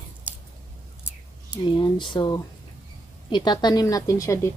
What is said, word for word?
Ayan, so itatanim natin siya dito.